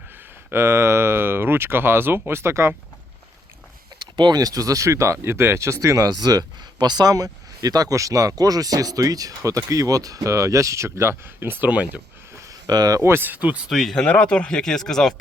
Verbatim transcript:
Е, ручка газу ось така. Повністю зашита іде частина з пасами. І також на кожусі стоїть отакий от е, ящичок для інструментів. Е, ось тут стоїть генератор, як я сказав.